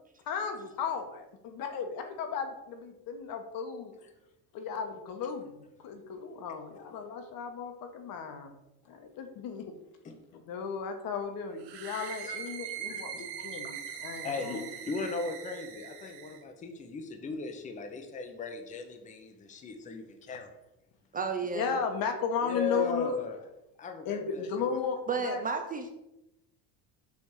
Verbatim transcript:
Times is hard, baby. I ain't nobody to be sending no food for y'all to glue. Put glue on. Y'all done lost y'all motherfucking mind. No, I told them, y'all ain't eating it, we want to get it. Hey, you wanna know what's crazy? I think one of my teachers used to do that shit. Like, they used to have you bring jelly beans and shit so you can count. Oh, yeah. Yeah, macaroni yeah, noodles. I remember that. But my teacher,